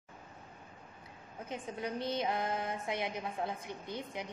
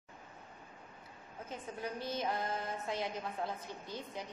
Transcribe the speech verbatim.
Okey, sebelum ni uh, saya ada masalah slip disk, jadi